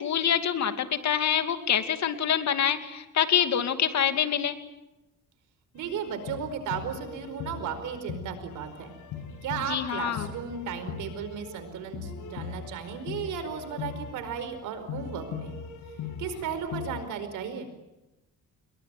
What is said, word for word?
School या जो माता-पिता हैं, वो कैसे संतुलन बनाएँ ताकि दोनों के फ़ायदे मिलें? देखिए, बच्चों को किताबों से दूर होना वाकई चिंता की बात है। क्या जी आप हाँ। क्लासरूम टाइम टेबल में संतुलन जानना चाहेंगे या रोजमर्रा की पढ़ाई और होमवर्क में किस पहलू पर जानकारी चाहिए?